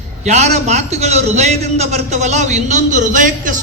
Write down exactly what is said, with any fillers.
ಯಾರ ಮಾತುಗಳು ಹೃದಯದಿಂದ ಬರ್ತವಲ್ಲ ಅವು ಇನ್ನೊಂದು ಹೃದಯಕ್ಕೆ